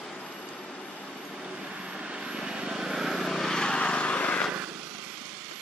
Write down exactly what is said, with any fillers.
(no speech)